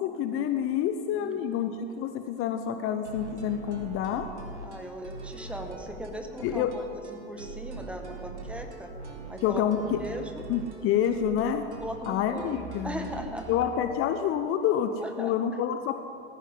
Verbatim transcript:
Que delícia, amiga. Um dia que você fizer na sua casa, se não quiser me convidar. Ah, eu, eu te chamo. Você quer ver se colocar eu... uma coisa assim por cima da, da panqueca? Aí jogar um, um queijo. Um queijo, né? Ai, amiga. Eu até te ajudo. Tipo, eu não vou só